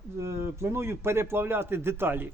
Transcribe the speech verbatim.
планую переплавляти деталі.